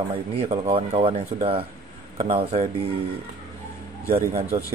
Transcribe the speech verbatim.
Selama ini ya kalau kawan-kawan yang sudah kenal saya di jaringan sosial